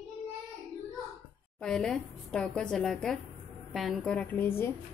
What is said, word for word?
पहले स्टोव को जलाकर पैन को रख लीजिए।